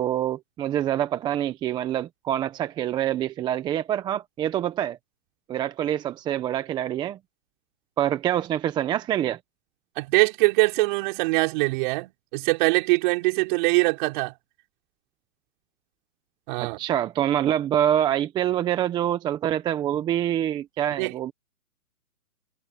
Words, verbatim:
तो मुझे ज्यादा पता नहीं कि मतलब कौन अच्छा खेल रहा है अभी फिलहाल के लिए, पर हाँ ये तो पता है विराट कोहली सबसे बड़ा खिलाड़ी है। पर क्या उसने फिर संन्यास ले लिया? टेस्ट क्रिकेट से उन्होंने संन्यास ले लिया है। इससे पहले टी ट्वेंटी से तो ले ही रखा था। हाँ। अच्छा, तो मतलब आईपीएल वगैरह जो चलता रहता है वो भी क्या है, ये वो